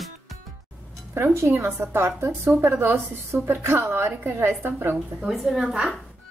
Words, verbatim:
Prontinho, nossa torta super doce, super calórica já está pronta. Vamos experimentar?